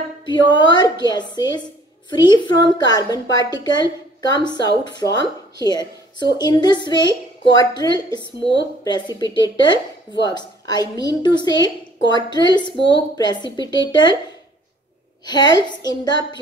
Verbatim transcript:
Pure gases free from carbon particle comes out from here. So in this way, quadrille smoke precipitator works. I mean to say, quadrille smoke precipitator helps in the